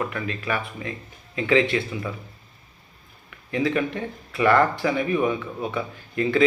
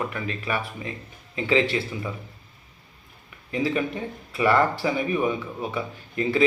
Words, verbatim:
కొట్టండి, claps encourage చేస్తుంటారు. ఎందుకంటే క్లాప్స్ అనేవి ఒక ఒక ఎంకరేజ్